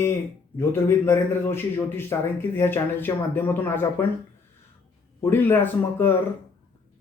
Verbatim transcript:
ज्योतिर्विद नरेंद्र जोशी ज्योतिष तारांकित ह्या चॅनलच्या माध्यमातून आज आपण पुढील रास मकर